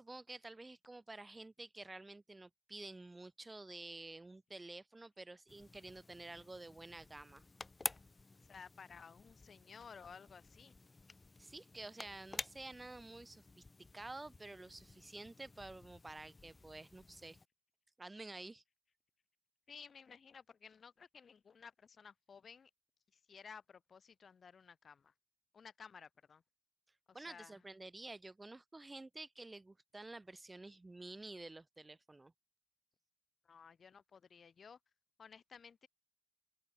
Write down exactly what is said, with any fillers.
Supongo que tal vez es como para gente que realmente no piden mucho de un teléfono, pero siguen queriendo tener algo de buena gama. O sea, para un señor o algo así. Sí, que o sea, no sea nada muy sofisticado, pero lo suficiente para, como para que, pues, no sé, anden ahí. Sí, me imagino, porque no creo que ninguna persona joven quisiera a propósito andar una cama, una cámara, perdón. O Bueno, te sea, sorprendería, yo conozco gente que le gustan las versiones mini de los teléfonos. no, yo no podría. Yo, honestamente,